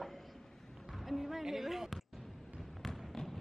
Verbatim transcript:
อันนี้ไม่เลย